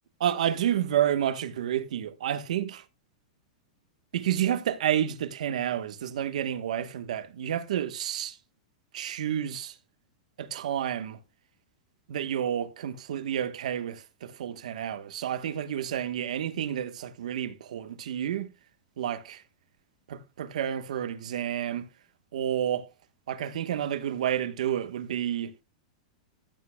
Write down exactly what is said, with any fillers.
I, I do very much agree with you. I think because you have to age the ten hours, there's no getting away from that. You have to s choose a time that you're completely okay with the full ten hours. So I think, like you were saying, yeah, anything that's like really important to you, like pre preparing for an exam, or like I think another good way to do it would be